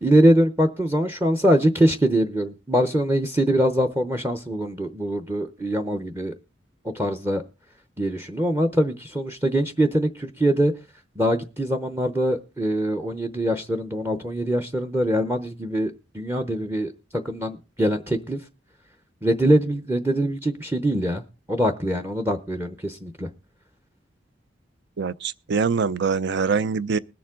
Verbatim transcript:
İleriye dönük baktığım zaman şu an sadece keşke diyebiliyorum. Barcelona'ya gitseydi biraz daha forma şansı bulundu, bulurdu. Yamal gibi o tarzda diye düşündüm ama tabii ki sonuçta genç bir yetenek Türkiye'de daha gittiği zamanlarda e, on yedi yaşlarında on altı on yedi yaşlarında Real Madrid gibi dünya devi bir takımdan gelen teklif reddedilebil- reddedilebilecek bir şey değil ya. O da haklı yani. Ona da hak veriyorum kesinlikle. Ya ciddi anlamda hani herhangi bir